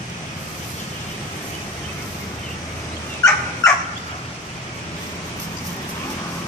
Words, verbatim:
(no speech)